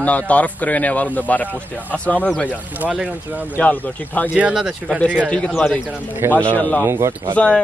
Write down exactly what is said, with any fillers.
ना तारफ करने वालों के बारे पूछते हैं। अस्सलाम वालेकुम भाईजान। वालेकुम सलाम। क्या हाल है? ठीक ठाक जी? अल्लाह का शुक्र है। ठीक है तुम्हारी? माशाल्लाह।